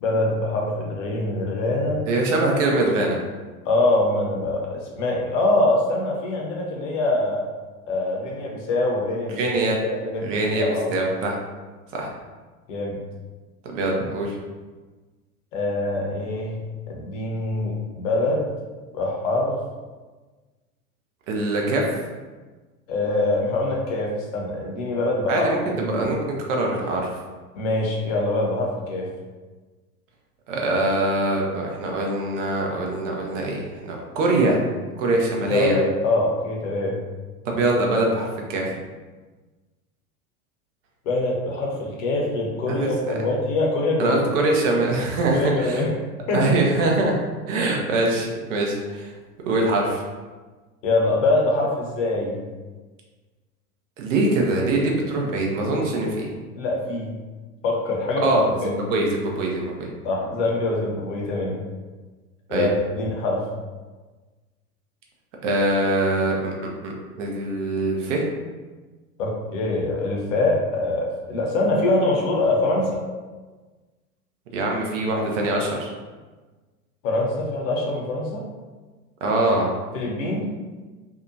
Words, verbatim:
بلد بحرف الغين، الغانا. هي شبه كلمة غانا. اه امال بقى اسماء، اه استنى، في عندنا اللي هي آه غينيا بيساو وغينيا غينيا. بيساو والحاجات دي، غينيا اه. بيستوي، صح. صح. جامد. طب يلا قول. آه ايه، اديني بلد بحرف. الكاف. آه ما احنا قلنا الكاف، استنى اديني بلد عادي، بحرف ممكن تبقى ال... ممكن تكرر الحرف. ماشي يلا، بلد بحرف الكاف. آه احنا قلنا قلنا قلنا ايه، احنا كوريا. كوريا الشمالية. كوريا، اه اوكي تمام. طب يلا بلد بحرف الكاف. بلد بحرف الكاف غير كوريا بس وكرواتيا، كوريا انا قلت كوريا كرواتيا. الشمالية. كوريا الجنوبية. ايوه. ماشي ماشي. قول حرف. يلا بلد بحرف ازاي. ليه كده، ليه ليه بتروح بعيد، ما اظنش ان في. لا في، فكر حاجة من اه الألفات. زيمبابوي زيمبابوي زيمبابوي. صح، زامبيا وزيمبابوي، تمام. ايوه. يلا اديني حرف. آه... م- م- م- الف. اوكي الفاء، آه. لا استنى، في واحدة مشهورة، آه، فرنسا. يا عم في واحدة تانية اشهر. فرنسا، في واحدة أشهر من فرنسا. اه. فلبين.